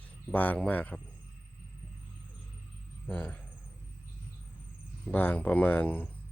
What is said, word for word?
บางมากครับอ่าบางประมาณ